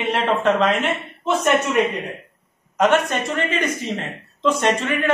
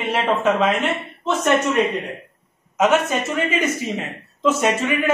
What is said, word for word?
Inlet of turbine है वो saturated है। अगर सैचुरेटेड स्टीम है तो सैचुरेटेड